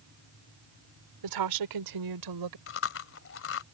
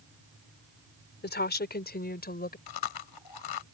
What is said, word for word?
Natasha continued to look at him.